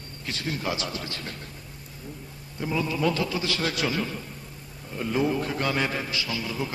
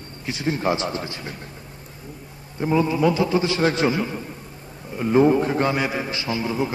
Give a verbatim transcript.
কিছুদিন কাজ করেছিলেন। মধ্যপ্রদেশের একজন লোক গানের সংগ্রহ